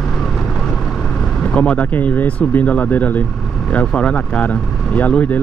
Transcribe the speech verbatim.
Incomodar quem vem subindo a ladeira ali. É o farol na cara. E a luz dele